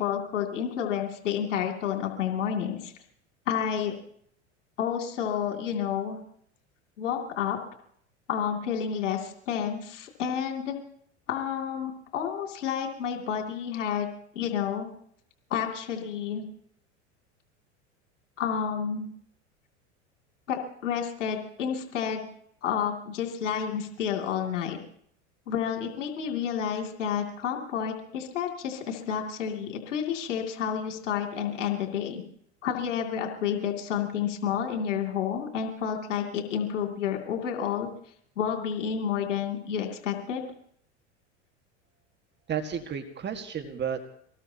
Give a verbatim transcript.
people could influence the entire tone of my mornings. I also, you know, woke up um, feeling less tense and um, almost like my body had, you know, actually um, re- rested instead of just lying still all night. Well, it made me realize that comfort is not just a luxury, it really shapes how you start and end the day. Have you ever upgraded something small in your home and felt like it improved your overall well being more than you expected? That's a great question, but